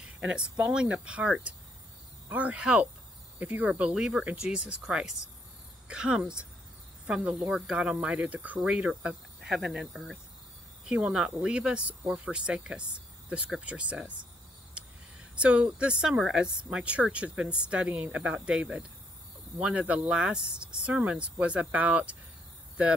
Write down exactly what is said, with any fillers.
and it's falling apart. Our help, if you are a believer in Jesus Christ, comes from the Lord God Almighty, the creator of heaven and earth. He will not leave us or forsake us, the scripture says. So this summer, as my church has been studying about David, one of the last sermons was about the